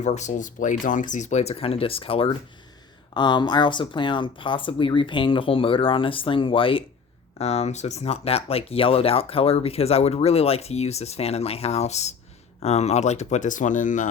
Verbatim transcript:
Universal's blades on, because these blades are kind of discolored. Um, I also plan on possibly repainting the whole motor on this thing white, um, so it's not that, like, yellowed out color, because I would really like to use this fan in my house. Um, I'd like to put this one in the